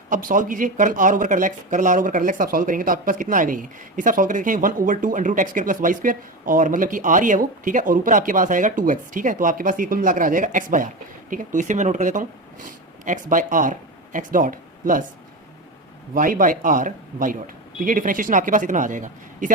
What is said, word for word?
अब सॉल्व कीजिए curl are over curl x, curl are over curl x आप solve करेंगे तो आपके पास कितना आएगा ये, इसे आप सॉल्व करके देखें one over to under root x square plus Y square, और मतलब कि आर ही है वो, ठीक है, और ऊपर आपके पास आएगा टू एक्स, ठीक है, तो आपके पास ये कुल मिलाकर आ जाएगा एक्स बाय आर, ठीक है, तो इसे मैं नोट कर देता हूँ x bye are x dot plus Y bye R Y dot, तो ये डिफरेंशिएशन आपके पास इतना आ जाएगा। इसे